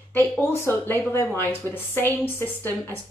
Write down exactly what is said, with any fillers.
They also label their wines with the same system as